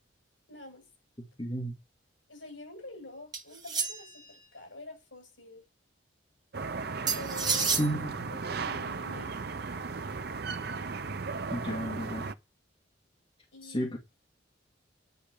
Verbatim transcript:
nada más. Okay. O sea, y era un reloj, no, tampoco era súper caro, era fósil. Sí. Ya, ya. Y... Sí,